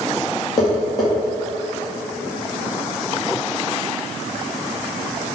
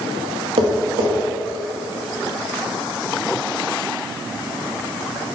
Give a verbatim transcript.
(no speech)